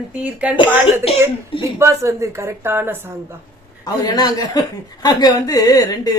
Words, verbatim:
தீர்க்கன்னு பாடுறதுக்கு big pass வந்து கரெக்டான சாங் தான். அவர் ஏன்னா அங்க அங்க வந்து ரெண்டு